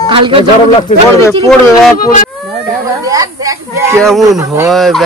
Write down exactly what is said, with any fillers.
হালকা গরম লাগছে পড়বে পড়বে কেমন হয়।